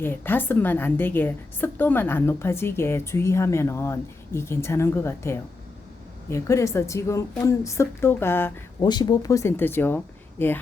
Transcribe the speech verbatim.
예, 다습만 안 되게 습도만 안 높아지게 주의하면은 이 괜찮은 것 같아요. 예, 그래서 지금 온 습도가 오십오 퍼센트죠. 예,